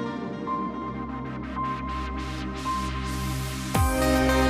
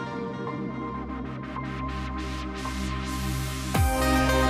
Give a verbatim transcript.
(no speech)